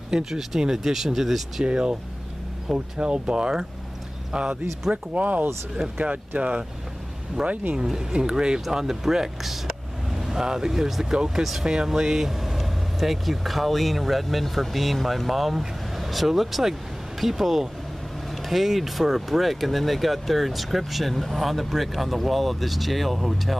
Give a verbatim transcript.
Interesting addition to this jail hotel bar. Uh, these brick walls have got uh, writing engraved on the bricks. Uh, there's the Gokas family. Thank you, Colleen Redmond, for being my mom. So it looks like people paid for a brick and then they got their inscription on the brick on the wall of this jail hotel.